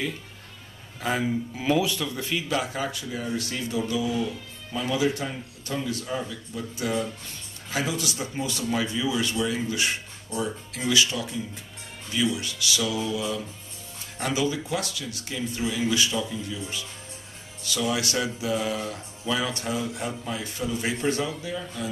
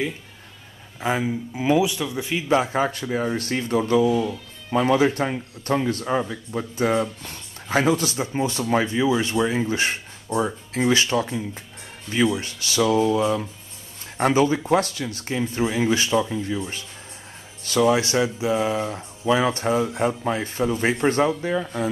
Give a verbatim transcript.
And most of the feedback actually I received, although my mother tongue, tongue is Arabic, but uh, I noticed that most of my viewers were English or English talking viewers. So, um, and all the questions came through English talking viewers. So I said, uh, why not help, help my fellow vapors out there? And